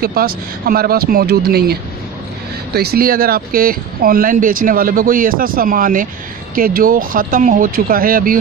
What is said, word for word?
के पास हमारे पास मौजूद नहीं है। तो इसलिए अगर आपके ऑनलाइन बेचने वालों पे कोई ऐसा सामान है कि जो ख़त्म हो चुका है, अभी